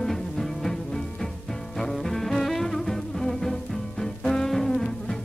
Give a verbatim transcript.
(no speech)